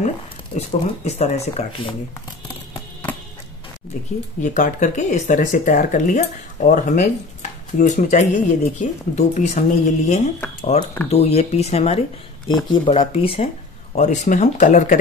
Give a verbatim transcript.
इसको हम इस तरह से काट लेंगे। देखिए ये काट करके इस तरह से तैयार कर लिया। और हमें जो इसमें चाहिए ये देखिए दो पीस हमने ये लिए हैं और दो ये पीस है हमारे, एक ये बड़ा पीस है और इसमें हम कलर करेंगे।